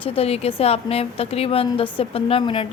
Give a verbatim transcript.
अच्छे तरीके से आपने तकरीबन दस से पंद्रह मिनट